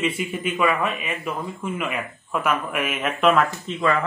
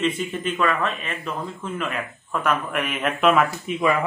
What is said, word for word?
কৃষি খেতি কৰা হয় এক দশমিক শূন্য এক শতাংশ হেক্টৰ মাটিত কি কৰা হয়